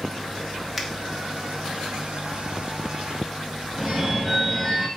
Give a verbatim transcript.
(no speech)